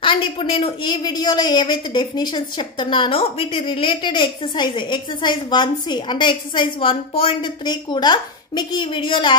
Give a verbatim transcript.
and ఇప్పుడు నేను ఈ వీడియోలో ఏవైతే డెఫినేషన్స్ చెప్తున్నానో వీటి related exercise exercise one C అంటే ఎక్సర్సైజ్ వన్ పాయింట్ త్రీ కూడా మీకు ఈ వీడియోలో